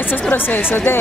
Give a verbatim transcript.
Estos procesos de